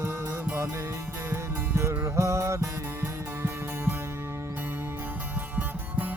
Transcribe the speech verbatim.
Hani gel gör halimi.